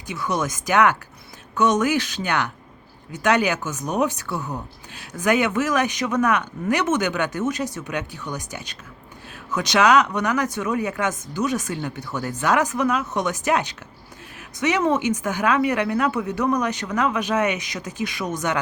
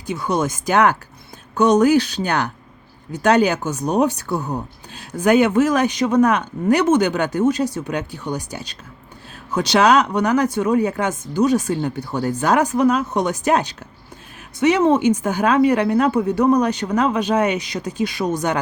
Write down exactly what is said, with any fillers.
холостяк, колишня Віталія Козловського, заявила, що вона не буде брати участь у проєкті «Холостячка». Хоча вона на цю роль якраз дуже сильно підходить. Зараз вона холостячка. В своєму інстаграмі Раміна повідомила, що вона вважає, що такі шоу зараз